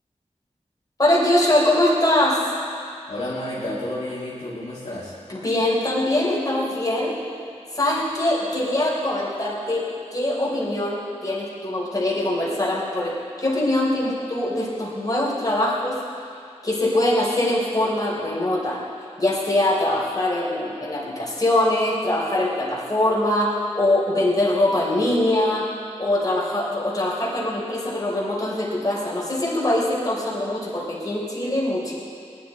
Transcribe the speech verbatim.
Hola Joshua, ¿cómo estás? Hola Mónica, ¿todo bien? ¿Y tú? ¿Cómo estás? Bien, también estamos bien. ¿Sabes qué? Quería comentarte qué opinión tienes tú. Me gustaría que conversáramos por qué opinión tienes tú de estos nuevos trabajos que se pueden hacer en forma remota, ya sea trabajar en, en aplicaciones, trabajar en plataformas o vender ropa en línea o trabajar, o trabajar para una empresa pero remoto desde tu casa. No sé si en tu país se está usando mucho porque aquí en Chile mucho.